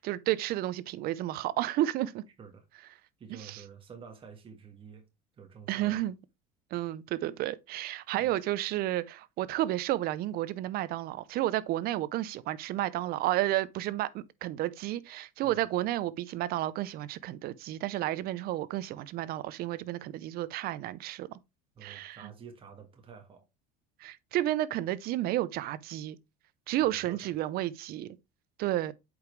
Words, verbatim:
就是对吃的东西品味这么好。是的，毕竟是三大菜系之一，就是中餐。嗯，对对对，还有嗯就是我特别受不了英国这边的麦当劳。其实我在国内我更喜欢吃麦当劳，哦呃不是麦肯德基。其实我在嗯国内我比起麦当劳更喜欢吃肯德基，但是来这边之后我更喜欢吃麦当劳，是因为这边的肯德基做的太难吃了。嗯，炸鸡炸的不太好。这边的肯德基没有炸鸡，只有吮指哦原味鸡。对，